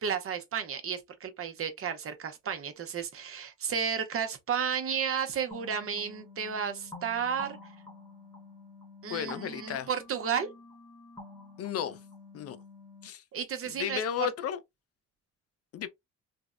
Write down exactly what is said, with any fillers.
Plaza de España, y es porque el país debe quedar cerca a España. Entonces, cerca a España seguramente va a estar Bueno, mm, Angelita, Portugal. no, no. Entonces, si no Dime es por... otro. Di-